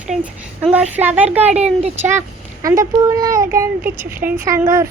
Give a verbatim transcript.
Friends அங்கே ஒரு flower card இருந்துச்சா, அந்த பூவெலாம் அழகாக இருந்துச்சு ஃப்ரெண்ட்ஸ். அங்கே ஒரு